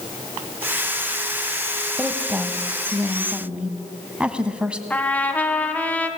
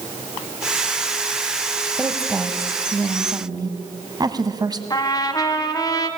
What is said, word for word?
But it's done, he went on suddenly, after the first...